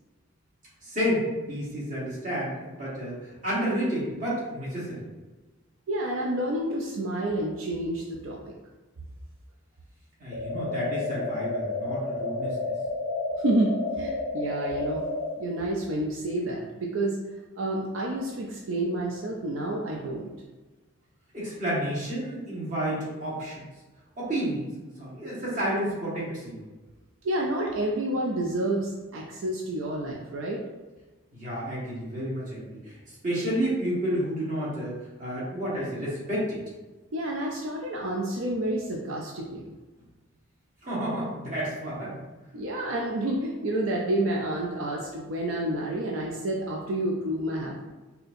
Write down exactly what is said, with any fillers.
Same piece is understand, but uh, underrated, but necessary. Yeah, and I'm learning to smile and change the topic. Uh, you know, that is survival, not rudenessness. Yeah, you know, you're nice when you say that because um, I used to explain myself, now I don't. Explanation invite options, opinions. Sorry, it's a silence protects you. Yeah, not everyone deserves access to your life, right? Yeah, I agree, very much agree. Especially people who do not, uh, uh, what I say, respect it. Yeah, and I started answering very sarcastically. That's fun. Yeah, and you know, that day my aunt asked when I'll marry, and I said, after you approve my